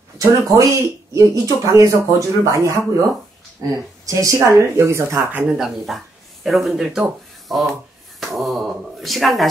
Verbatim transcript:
저는 거의 이쪽 방에서 거주를 많이 하고요. 예, 제 시간을 여기서 다 갖는답니다. 여러분들도 어, 어, 시간 나시